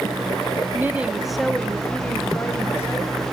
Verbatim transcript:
knitting, sewing, eating, writing,